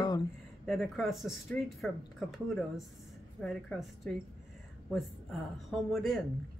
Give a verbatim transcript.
Oh. Then across the street from Caputo's, right across the street, was uh, Homewood Inn.